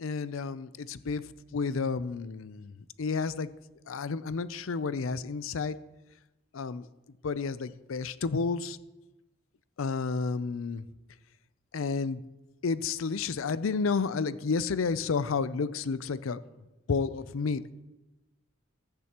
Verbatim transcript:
and um, it's beef with um, he has like I don't, I'm not sure what he has inside, um, but he has like vegetables, um, and it's delicious. I didn't know how, like yesterday I saw how it looks. Looks like a bowl of meat,